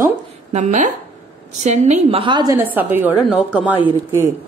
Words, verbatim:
நம்ம சென்னை மகாஜன சபையோட நோக்கமா இருக்கு.